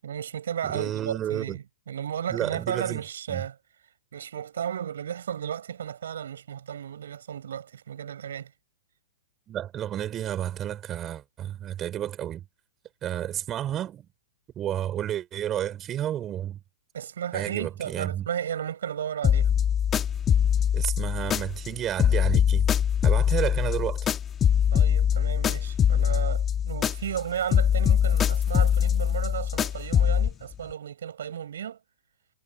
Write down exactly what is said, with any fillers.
انا مش متابع قوي أه دلوقتي، انا بقول لك ان لا انا دي فعلا لازم. مش مش مهتم باللي بيحصل دلوقتي، فانا فعلا مش مهتم باللي بيحصل دلوقتي في مجال الاغاني. لا الأغنية دي هبعتها لك، ه- هتعجبك قوي. أه اسمعها وقول لي ايه رأيك فيها اسمها ايه؟ وهيعجبك طب انا يعني. اسمها ايه؟ انا ممكن ادور عليها. اسمها ما تيجي أعدي عليكي، هبعتها لك أنا دلوقتي. طيب تمام ماشي. انا لو في اغنيه عندك تاني ممكن اسمعها الفريد بالمره ده عشان اقيمه، يعني اسمع الاغنيتين اقيمهم بيها.